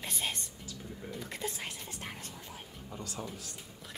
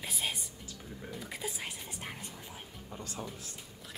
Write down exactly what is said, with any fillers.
What is this? It's pretty big. Look at the size of this dinosaur foot. Allosaurus. Look